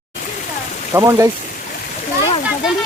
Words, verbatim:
Come on guys.